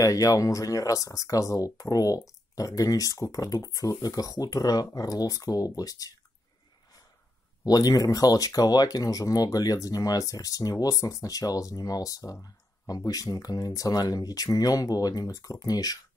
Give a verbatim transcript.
Я вам уже не раз рассказывал про органическую продукцию Эко-хутора Орловской области. Владимир Михайлович Ковакин уже много лет занимается растениеводством. Сначала занимался обычным конвенциональным ячменем, был одним из крупнейших